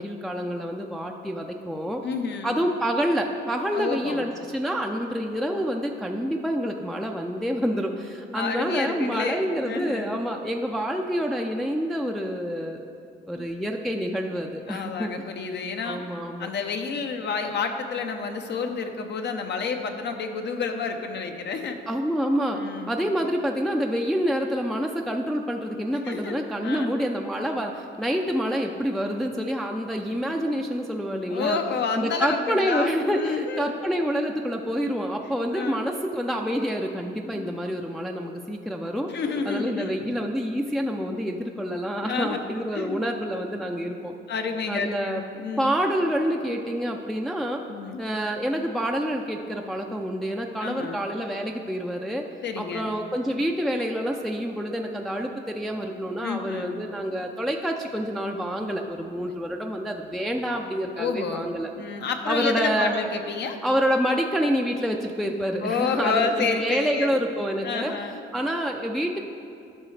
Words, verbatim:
வெயில் காலங்களில் வந்து வாட்டி வதைக்கும். அதுவும் பகல்ல பகல்ல வெயில் அடிச்சிச்சுன்னா அன்று இரவு வந்து கண்டிப்பா எங்களுக்கு மழை வந்தே வந்துடும். அதனால அருமையா இருக்குங்களே. மழைங்கிறது ஆமா எங்க வாழ்க்கையோட இணைந்த ஒரு ஒரு இயற்கை நிகழ்வு அது. அதாங்க புரியுது. ஏன்னா, ஆமா ஆமா அந்த வெயில் வாய் வாட்டத்துல நம்ம வந்து சோர்ந்து இருக்கும்போது, அந்த மழைய பார்த்தோன்னா அப்படியே குதூகலமா இருக்குன்னு நெனைக்கிறேன். ஆமா ஆமா ம். அதே மாதிரி பார்த்தீங்கன்னா, அந்த வெயில் நேரத்துல மனச கண்ட்ரோல் பண்றதுக்கு என்ன பண்றதுன்னா, கண்ண ஆ. மூடி அந்த மழை வ நைட்டு மழை எப்படி வருதுன்னு சொல்லி அந்த இமேஜினேஷன் சொல்லுவோம் இல்லைங்களா? ஓஹோ! அந்த அந்த அளவுக்கு கற்பனை இருக்கா? கற்பனை உலகத்துக்குள்ள போயிருவோம். அப்ப வந்து ஆ. மனசுக்கு வந்து அமைதியா இருக்கும். கண்டிப்பா இந்த மாரி ஒரு மழை நமக்கு சீக்கிரம் வரும். அதனால இந்த வெயில வந்து ஈஸியா நம்ம வந்து எதிர்கொள்ளலாம் அப்படிங்கிற ஒரு உணர்வுல வந்து நாங்க இருப்போம். அருமைங்க, அதுல அருமைங்க. ம். பாடல்கள்னு கேட்டீங்க அப்படின்னா, அ ம். எனக்கு பாடல்கள் கேட்கிற பழக்கம் உண்டு. ஏன்னா கணவர் ஆஹா. காலையில வேலைக்கு போயிருவாரு. சரிங்க. அப்புறம் கொஞ்சம் வீட்டு வேலைகளெல்லாம் செய்யும் பொழுது எனக்கு அந்த அலுப்பு தெரியாம இருக்கணும்னா, அவரு ம்ஹ்ம். வந்து நாங்க தொலைக்காட்சி கொஞ்ச நாள் வாங்கல. ஒரு மூன்று வருடம் வந்து அது வேண்டாம் அப்படிங்கிறதுக்காகவே ஓஹோ! வாங்கல. ம். அப்புறம் அவரோட எதுல பாடல் கேட்பீங்க? அவரோட மடிக்கணினி வீட்ல வச்சுட்டு போயிருப்பாரு. ஓஹோ! அதுல கொஞ்சம் சரி, சரிங்க. வேலைகளும் இருக்கும் எனக்கு. ஆஹா. ஆனா வீட்டு